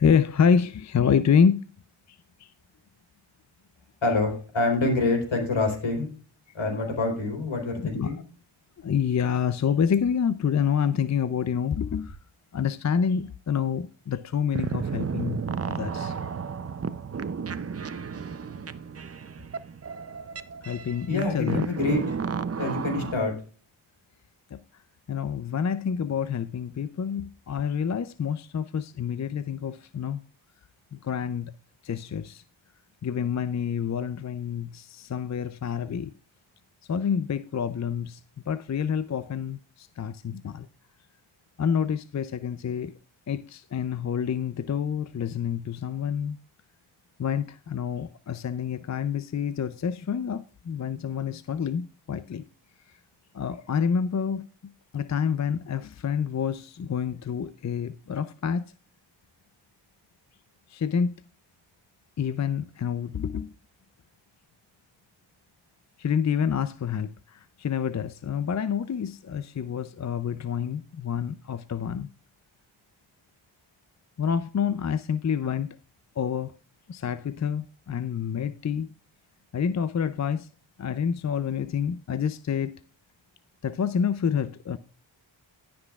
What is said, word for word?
Hey, hi, how are you doing? Hello, I'm doing great. Thanks for asking. And what about you? What you're thinking? Yeah, so basically, yeah, today, you know, I'm thinking about, you know, understanding, you know, the true meaning of helping others, helping each Yeah, it will other. be great. Yeah, you can start. Yep. You know, when I think about helping people, I realize most of us immediately think of, you know, grand gestures, giving money, volunteering somewhere far away, solving big problems, but real help often starts in small unnoticed ways. I can say it's in holding the door, listening to someone, went, you know, uh, sending a kind message, or just showing up when someone is struggling quietly. Uh, I remember a time when a friend was going through a rough patch. She didn't even, you know, she didn't even ask for help. She never does. Uh, but I noticed uh, she was uh, withdrawing one after one. One afternoon, I simply went over, sat with her, and made tea. I didn't offer advice, I didn't solve anything, I just stayed. That was enough for her. Uh,